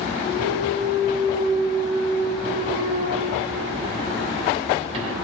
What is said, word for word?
(no speech)